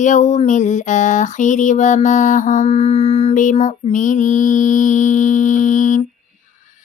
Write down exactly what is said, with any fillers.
اليوم الآخر وما هم بمؤمنين